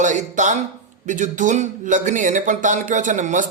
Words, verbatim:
ઈદ તાન, બીજું ધૂન લગ્ની એને પણ તાન કહેવાય છે, અને મસ્ત